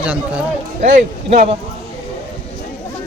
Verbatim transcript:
जानकर